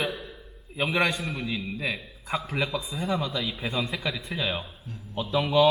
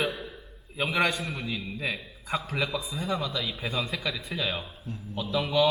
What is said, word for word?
연결하시는 분이 있는데 각 블랙박스 회사마다 이 배선 색깔이 틀려요. 음. 어떤 건